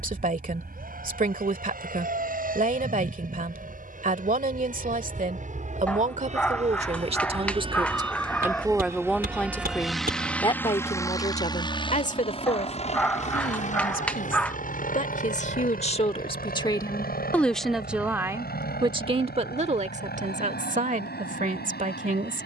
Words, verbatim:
of bacon, sprinkle with paprika, lay in a baking pan, add one onion sliced thin and one cup of the water in which the tongue was cooked, and pour over one pint of cream. Let bake in a moderate oven. As for the fourth, he won his peace, but his huge shoulders betrayed him. The Revolution of July, which gained but little acceptance outside of France by kings,